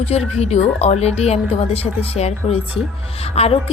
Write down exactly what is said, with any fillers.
পুজোর video already আমি তোমাদের সাথে শেয়ার করেছি। আরও